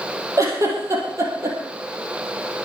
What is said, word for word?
(no speech)